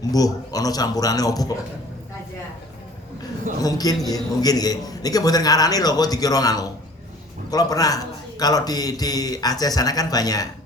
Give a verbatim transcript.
Mbuh ana campurane apa kok? Mungkin nggih, mungkin nggih. Niki mboten ngarani lho kok dikira ngono. Kalau pernah kalau di di Aceh sana kan banyak